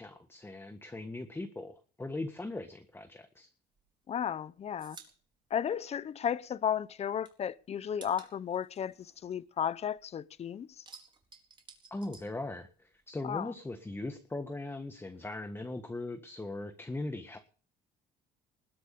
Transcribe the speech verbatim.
accounts and train new people or lead fundraising projects. Wow, yeah. Are there certain types of volunteer work that usually offer more chances to lead projects or teams? Oh, there are. So Oh, roles with youth programs, environmental groups, or community